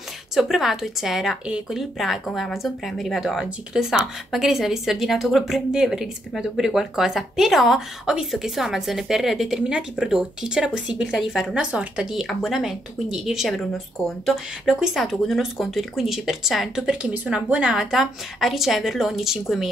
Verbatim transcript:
Ci ho provato e c'era, e con il Prime, con Amazon Prime è arrivato oggi, chi lo sa, magari se l'avessi ordinato col Prime Day avrei risparmiato pure qualcosa, però ho visto che su Amazon per determinati prodotti c'è la possibilità di fare una sorta di abbonamento, quindi di ricevere uno sconto. L'ho acquistato con uno sconto del quindici per cento perché mi sono abbonata a riceverlo ogni cinque mesi.